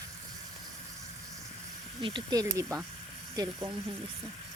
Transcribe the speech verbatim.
একটু তেল দিবা, তেল কম হয়ে গেছে।